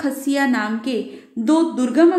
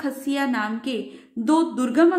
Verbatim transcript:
खसिया नाम के दो दुर्गम